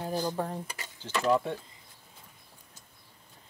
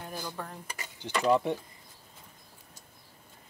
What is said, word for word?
That'll burn. Just drop it.